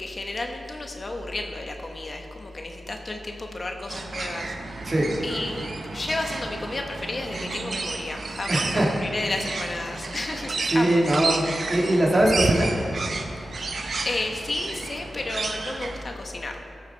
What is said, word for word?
que generalmente uno se va aburriendo de la comida, es como que necesitas todo el tiempo probar cosas nuevas. Sí. Y lleva siendo mi comida preferida desde que tengo memoria. Jamás me aburriré de las empanadas. Sí, no. ¿Y, ¿Y la sabes cocinar? Eh, sí, sé, pero no me gusta cocinar.